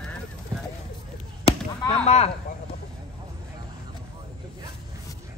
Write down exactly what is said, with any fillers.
năm ba